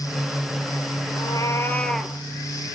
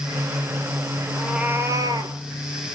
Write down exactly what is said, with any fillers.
(no speech)